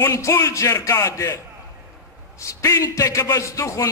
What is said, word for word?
Un fulger cade, spinte că văzduhul